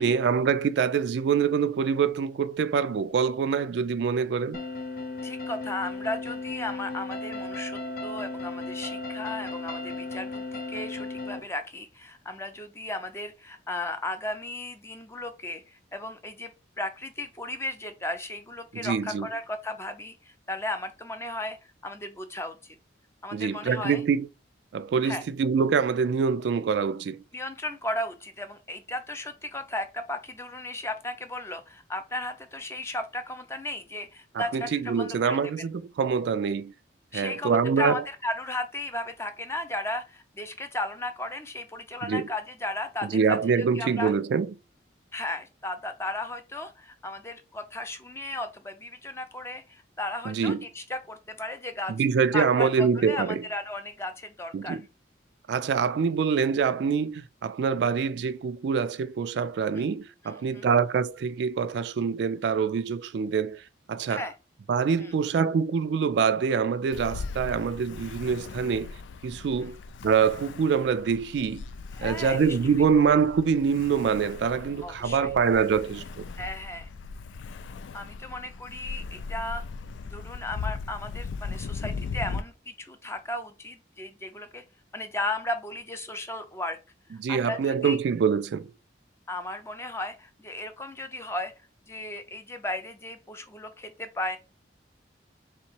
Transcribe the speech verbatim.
এ আমরা কি তাদের জীবনের কোনো পরিবর্তন করতে পারবো কল্পনায় যদি মনে করেন? ঠিক কথা। আমরা যদি আমা আমাদের মনুষ্যত্ব এবং আমাদের শিক্ষা এবং আমাদের বিচার বুদ্ধিকে সঠিকভাবে রাখি, আমরা যদি আমাদের আ আগামী দিনগুলোকে এবং এই যে প্রাকৃতিক পরিবেশ যেটা সেইগুলোকে জি, রক্ষা জি, করার কথা ভাবি, তাহলে আমার তো মনে হয় আমাদের বোঝা উচিত। জি, আমাদের মনে হয় প্রাকৃতিক আ হ্যাঁ। পরিস্থিতিগুলোকে আমাদের নিয়ন্ত্রণ করা উচিত। নিয়ন্ত্রণ করা উচিত এবং এইটা তো সত্যি কথা। একটা পাখি ধরুন এসে আপনাকে বলল, আপনার হাতে তো সেই সবটা ক্ষমতা নেই যে গাছ আপনি ঠিক কাটাটা বন্ধ বলেছেন। করে আমার কাছে দেবেন। তো ক্ষমতা নেই। হ্যাঁ, সেই তো ক্ষমতাটা আমরা আমাদের কারুর হাতেই এভাবে থাকে না। যারা দেশকে চালনা করেন, সেই জি, পরিচালনার কাজে যারা, জি, তাদের কাছে আপনি একদম যদি ঠিক আমরা বলেছেন। হ্যাঁ, তা তা তারা হয়তো আমাদের কথা শুনে অথবা বিবেচনা করে তারা জি, হয়তো জিনিসটা করতে পারে যে গাছ বিষয়টি কাটার আমলে নিতে বদলে পারে। আমাদের আরো অনেক গাছের জি। দরকার। আচ্ছা, আপনি বললেন যে আপনি আপনার বাড়ির যে কুকুর আছে পোষা হুম, প্রাণী, আপনি হুম। তার কাছ থেকে কথা শুনতেন, তার অভিযোগ শুনতেন। আচ্ছা, হ্যাঁ, বাড়ির হুম, পোষা কুকুরগুলো বাদে আমাদের রাস্তায়, আমাদের বিভিন্ন স্থানে কিছু আ কুকুর আমরা দেখি অ্যা হ্যাঁ, যাদের নিশ্চয়ই। জীবনমান খুবই নিম্নমানের। তারা কিন্তু খাবার অবশ্যই। পায় না যথেষ্ট। হ্যাঁ, হ্যাঁ। আমি তো মনে করি এটা ধরুন আমার আমাদের মানে সোসাইটিতে এমন কিছু থাকা উচিত যে যেগুলোকে মানে যা আমরা বলি যে সোশ্যাল ওয়ার্ক। জি, আমরা আপনি যদি একদম ঠিক বলেছেন। আমার মনে হয় যে এরকম যদি হয় যে এই যে বাইরে যে পশুগুলো খেতে পায়